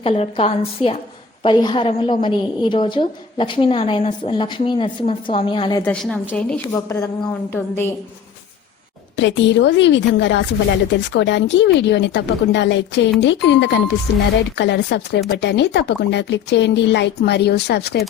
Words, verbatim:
Colour కాంస్య పరిహారంలో మరి ఈరోజు లక్ష్మీనారాయణ లక్ష్మీ నరసింహస్వామి ఆలయ దర్శనం చేయండి, శుభప్రదంగా ఉంటుంది. ప్రతిరోజు ఈ విధంగా రాశి ఫలాలు తెలుసుకోవడానికి వీడియోని తప్పకుండా లైక్ చేయండి. క్రింద కనిపిస్తున్న రెడ్ కలర్ సబ్స్క్రైబ్ బటన్ ని తప్పకుండా క్లిక్ చేయండి. లైక్ మరియు సబ్స్క్రైబ్